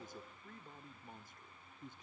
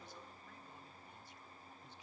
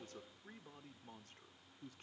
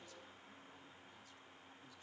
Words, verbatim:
is a three-bodied monster whose